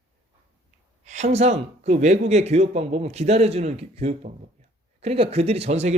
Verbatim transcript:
항상 그 외국의 교육 방법은 기다려주는 교육 방법이야. 그러니까 그들이 전 세계를